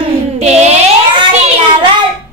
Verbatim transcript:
Day